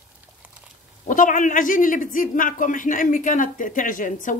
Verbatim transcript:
وطبعا العجينه اللي بتزيد معكم، احنا امي كانت تعجن تسوي